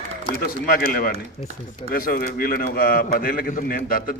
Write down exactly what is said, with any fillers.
వీళ్ళతో సినిమాకి వెళ్ళేవాడిని ప్లస్ వీళ్ళని ఒక పదేళ్ల క్రితం నేను దత్తత